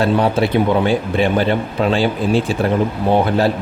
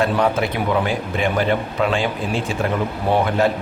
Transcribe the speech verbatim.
തന്മാത്രയ്ക്കും പുറമെ ഭ്രമരം, പ്രണയം എന്നീ ചിത്രങ്ങളും മോഹൻലാൽ